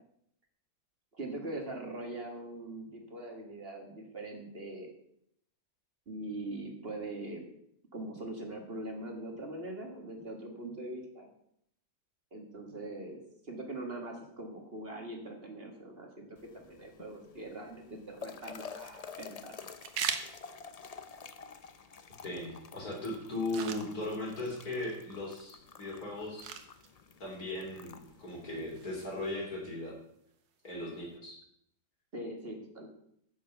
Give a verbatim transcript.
Siento que desarrolla un tipo de habilidad diferente y puede como solucionar problemas de otra manera, desde otro punto de vista. Entonces, siento que no nada más es como jugar y entretenerse, o sea, siento que también hay juegos que realmente te retan a pensar. Sí, o sea, tu, tu, tu argumento es que los videojuegos también como que desarrollan creatividad en los niños. Sí, sí, totalmente.